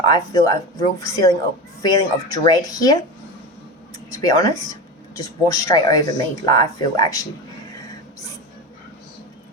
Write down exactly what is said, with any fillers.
I feel a real feeling of, feeling of dread here, to be honest. Just wash straight over me. Like I feel actually